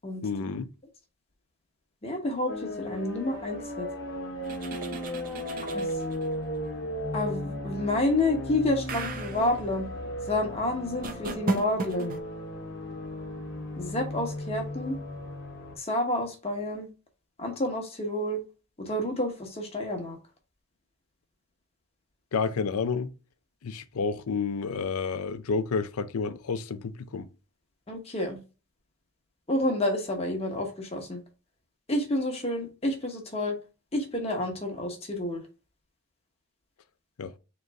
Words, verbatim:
Und Mhm. wer behauptet denn einen Nummer eins Hit? Was? Aber meine gigaschlanken Radler sahen Ahnsinn wie die Nadeln. Sepp aus Kärnten, Xaver aus Bayern, Anton aus Tirol oder Rudolf aus der Steiermark. Gar keine Ahnung. Ich brauche einen äh, Joker. Ich frage jemanden aus dem Publikum. Okay. Oh, und da ist aber jemand aufgeschossen. Ich bin so schön, ich bin so toll, ich bin der Anton aus Tirol. Ja,